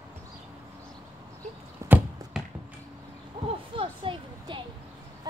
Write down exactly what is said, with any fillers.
Oh, first save of the day.